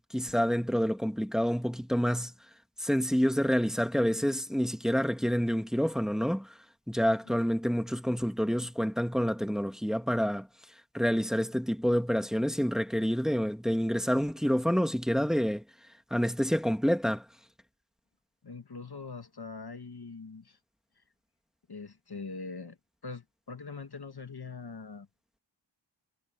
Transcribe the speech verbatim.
quizá dentro de lo complicado, un poquito más sencillos de realizar que a veces ni siquiera requieren de un quirófano, ¿no? Ya actualmente muchos consultorios cuentan con la tecnología para realizar este tipo de operaciones sin requerir de, de ingresar un quirófano o siquiera de anestesia completa. Incluso hasta hay, este, pues prácticamente no sería